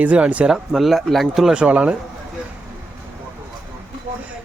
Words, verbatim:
ഇത് കാണിച്ചു തരാം. നല്ല ലെങ്ത്തുള്ള ഷോളാണ്.